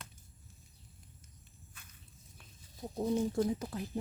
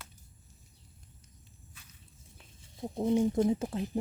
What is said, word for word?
Kukunin ko na to kahit